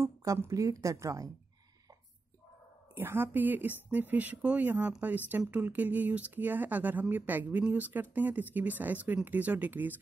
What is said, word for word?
Complete the drawing. यहाँ पे ये इसने फिश को यहाँ पर स्टेम्प टूल के लिए यूज़ किया है। अगर हम ये पेंगुइन यूज़ करते हैं तो इसकी भी साइज़ को इंक्रीज़ और डिक्रीज़